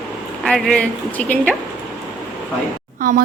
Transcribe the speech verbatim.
আর চিকেনটা